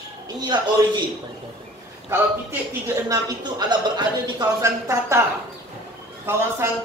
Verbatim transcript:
Inilah origin. Kalau titik tiga puluh enam itu adalah berada di kawasan Tatar. Kawasan